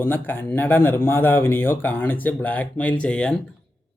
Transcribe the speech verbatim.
കന്നഡ നിർമ്മാതാവിനെയോ കാണിച്ച് black mail ചെയ്യാൻ